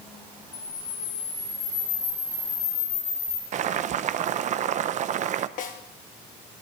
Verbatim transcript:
(no speech)